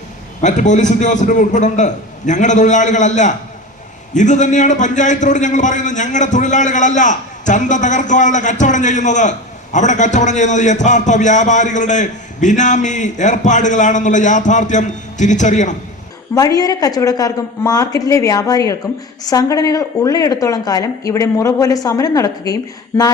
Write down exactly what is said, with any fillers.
മറ്റ് പോലീസ് ഉദ്യോഗസ്ഥരും ഉൾപ്പെടുന്നുണ്ട്. ഞങ്ങളുടെ തൊഴിലാളികളല്ല. ഇത് തന്നെയാണ് പഞ്ചായത്തിനോട് ഞങ്ങൾ പറയുന്നത്. ഞങ്ങളുടെ തൊഴിലാളികളല്ല ചന്ത തകർക്കുവാനുള്ള കച്ചവടം ചെയ്യുന്നത്. അവിടെ കച്ചവടം ചെയ്യുന്നത് യഥാർത്ഥ വ്യാപാരികളുടെ ബിനാമി ഏർപ്പാടുകളാണെന്നുള്ള യാഥാർത്ഥ്യം തിരിച്ചറിയണം. വഴിയോര കച്ചവടക്കാർക്കും മാർക്കറ്റിലെ വ്യാപാരികൾക്കും സംഘടനകൾ ഉള്ളയിടത്തോളം കാലം ഇവിടെ മുറ പോലെ സമരം നടക്കുകയും